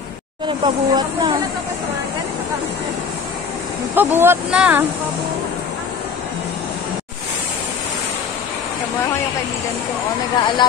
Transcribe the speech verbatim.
Nagpabuhat na. Nagpabuhat na. Tama ko yung kaibigan ko. O, nag-aalala.